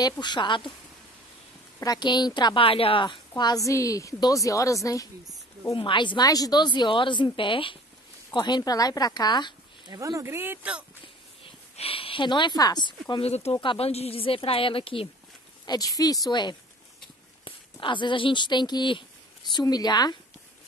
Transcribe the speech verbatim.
É puxado. Para quem trabalha quase doze horas, né? Isso, ou mais, mais de doze horas em pé, correndo para lá e para cá. Levando um grito. É, não é fácil, como eu tô acabando de dizer para ela aqui. É difícil, é. Às vezes a gente tem que se humilhar,